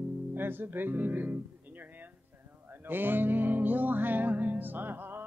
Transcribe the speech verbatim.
As a baby. In your hands, I know. I know. In your hands. My heart.